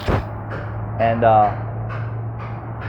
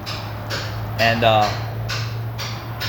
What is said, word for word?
And uh,